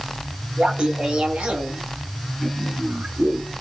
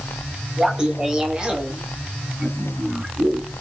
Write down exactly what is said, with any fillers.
Lucky A M known.